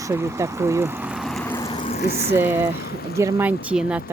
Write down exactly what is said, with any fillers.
такою із дермантина.